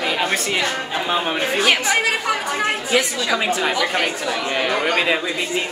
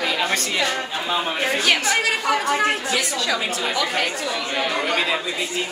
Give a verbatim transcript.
And we see Mum in a few weeks. Yeah, but are you going to come tonight? Yes, we're coming tonight. We're okay, coming tonight. Yeah, we'll be there. We'll be